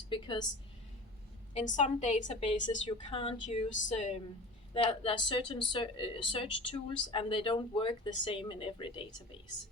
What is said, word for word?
because in some databases you can't use, um, there, there are certain ser uh, search tools and they don't work the same in every database.